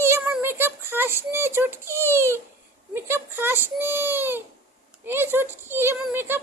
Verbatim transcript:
এই আমার মেকআপ খাস নে চুটকি, মেকআপ খাস নে, এই চুটকি আমার মেকআপ